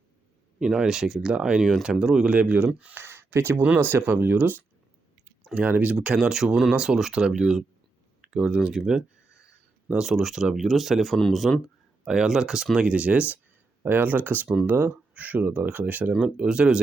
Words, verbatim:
Yine aynı şekilde aynı yöntemleri uygulayabiliyorum. Peki bunu nasıl yapabiliyoruz? Yani biz bu kenar çubuğunu nasıl oluşturabiliyoruz? Gördüğünüz gibi nasıl oluşturabiliyoruz? Telefonumuzun ayarlar kısmına gideceğiz. Ayarlar kısmında şurada arkadaşlar hemen özel özel